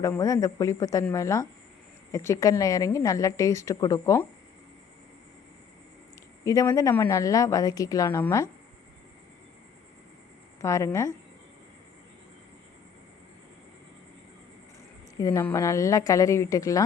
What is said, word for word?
போடும்போது அந்த புளிப்பு தன்மைலாம் சிக்கனில் இறங்கி நல்லா டேஸ்ட்டு கொடுக்கும். இதை வந்து நம்ம நல்லா வதக்கிக்கலாம். நம்ம பாருங்கள், இது நம்ம நல்லா கிளறி விட்டுக்கலாம்.